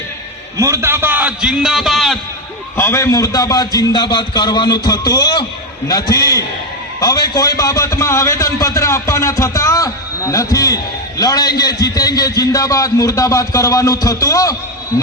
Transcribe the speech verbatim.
મુર્દાબાદ જિંદાબાદ. હવે મુર્દાબાદ જિંદાબાદ કરવાનું થતું નથી. હવે કોઈ બાબતમાં આવેદન પત્ર આપવાના થતા નથી. લડેંગે જીતેંગે જિંદાબાદ મુર્દાબાદ કરવાનું થતું